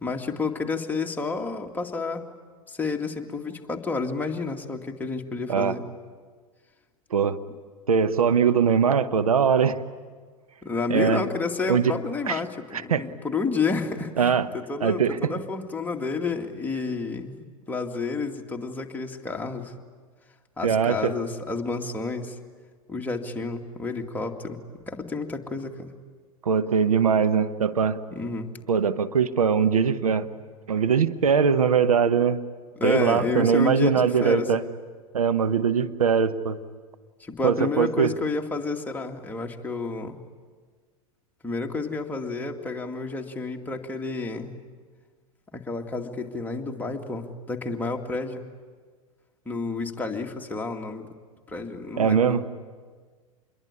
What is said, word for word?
Mas, tipo, eu queria ser só passar, ser ele assim por vinte e quatro horas. Imagina só o que que a gente podia fazer. Ah, pô, ter, sou amigo do Neymar, pô, da hora, hein? Amigo não, eu É, queria ser o próprio onde, Neymar, tipo, por um dia. Ter ah, toda, ter toda a até, fortuna dele e lazeres e todos aqueles carros, você as acha? casas, as mansões, o jatinho, o helicóptero. O cara tem muita coisa, cara. Pô, tem demais, né? Dá pra, Uhum. pô, dá pra curtir, pô, é um dia de férias, uma vida de férias, na verdade, né? Sei lá, É, não sei nem esse é um dia imaginar de direito, férias. é, é uma vida de férias, pô. Tipo, a Pô, se eu primeira coisa que eu fosse, ia fazer será, eu acho que eu, a primeira coisa que eu ia fazer é pegar meu jatinho e ir pra aquele, aquela casa que ele tem lá em Dubai, pô, daquele maior prédio, no Wiz Khalifa, sei lá o nome do prédio, não é lembro. mesmo?